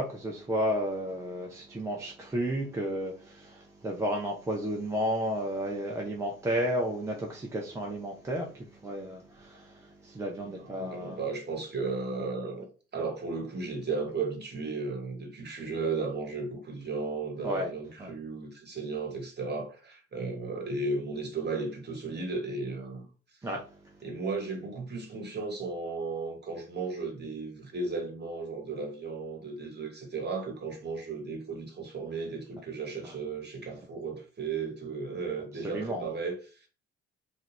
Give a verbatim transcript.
Que ce soit euh, si tu manges cru, que d'avoir un empoisonnement euh, alimentaire ou une intoxication alimentaire qui pourrait, euh, si la viande n'est pas... Non, bah, je pense que. euh, Alors, pour le coup, j'ai été un peu habitué euh, depuis que je suis jeune à manger beaucoup de viande, de la Ouais, viande ouais. crue ou très saignante, et cetera. Euh, et mon estomac il est plutôt solide. Et, euh, Ouais. et moi, j'ai beaucoup plus confiance en quand je mange des vrais aliments, genre de la viande, des œufs, et cetera, que quand je mange des produits transformés, des trucs que j'achète Ah, chez chez Carrefour, tout fait, tout, euh, déjà absolument. préparés.